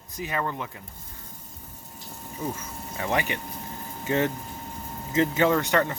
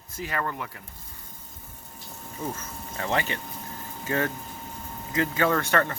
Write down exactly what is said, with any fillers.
see how we're looking. Oof, I like it. Good, good color starting to